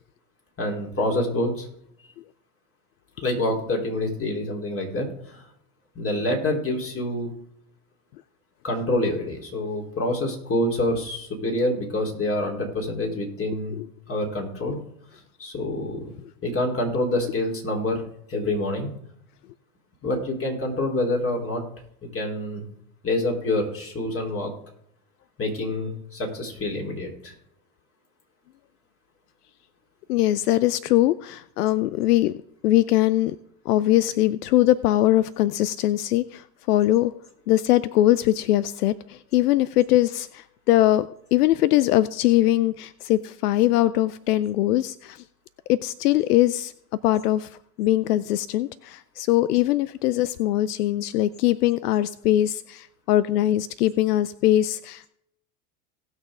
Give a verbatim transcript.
And processed goods like walk thirty minutes daily, something like that. The latter gives you control every day. So processed goals are superior because they are one hundred percent within our control. So we can't control the scales number every morning, but you can control whether or not you can lace up your shoes and walk, making success feel immediate. Yes, that is true. Um, we we can obviously, through the power of consistency, follow the set goals which we have set, even if it is the even if it is achieving say five out of ten goals, it still is a part of being consistent. So even if it is a small change, like keeping our space organized, keeping our space